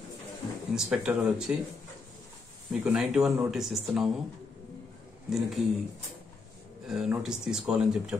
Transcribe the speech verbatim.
inspector వచ్చి మీకు ninety one notice ఇస్తున్నాము, దీనికి నోటీస్ తీసుకోవాలని చెప్పి